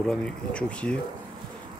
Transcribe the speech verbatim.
Buranın çok iyi.